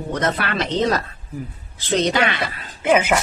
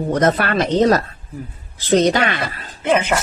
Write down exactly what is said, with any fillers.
母的发霉了，嗯，水大呀，变色。